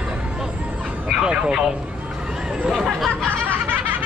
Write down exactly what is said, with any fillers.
What's up, Colton?